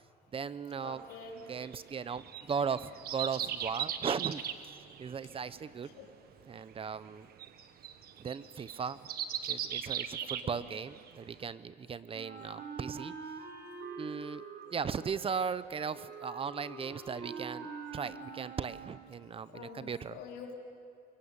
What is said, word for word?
Then uh, games, you know, God of God of War is is actually good, and um, then FIFA is it's a, it's a football game that we can you can play in uh, P C. Mm, yeah, so these are kind of uh, online games that we can try, we can play in uh, in a computer.